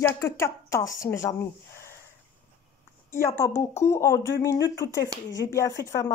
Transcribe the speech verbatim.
Il n'y a que quatre tasses, mes amis. Il n'y a pas beaucoup. En deux minutes, tout est fait. J'ai bien fait de faire ma